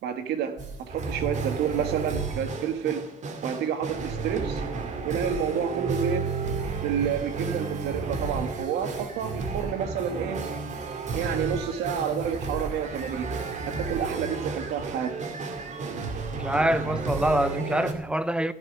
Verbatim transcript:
بعد كده هتحط شويه زيتون مثلا، شويه فلفل، وهتيجي حاطط ستريبس، تلاقي الموضوع كله ايه بالجبنه الموتزاريلا طبعا، وهتحطها في الفرن مثلا ايه يعني نص ساعه على درجه حراره مية وتمانين، هتاكل احلى بيتزا اكلتها في حياتك. مش عارف اصلا والله العظيم، مش عارف الحوار ده هيبقى